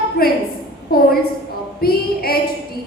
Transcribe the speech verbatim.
Prince holds a P H D